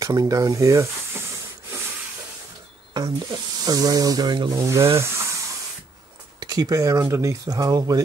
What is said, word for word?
coming down here, and a rail going along there to keep air underneath the hull when